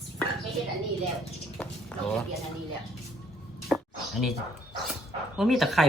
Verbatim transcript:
ไม่เห็นอันนี้แล้วเราเปลี่ยนอันนี้แล้วอันนี้ว่ามีตะไคร้